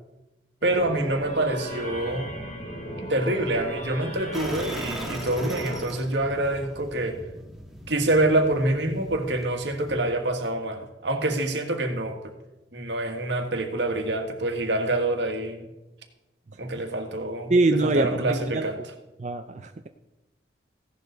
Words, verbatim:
Pero a mí no me pareció terrible, a mí yo me entretuve y, y todo bien, entonces yo agradezco que quise verla por mí mismo porque no siento que la haya pasado mal, aunque sí siento que no, no es una película brillante, pues y Gal Gadot ahí como que le faltó, Sí, le no, y faltaron aparte clases que de ella, canto. ah,